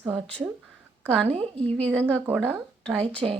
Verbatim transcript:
చేసుకోవచ్చు. కానీ ఈ విధంగా కూడా ట్రై చేయండి.